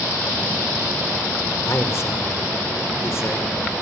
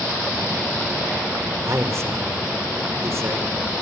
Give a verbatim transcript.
I am sorry, he said.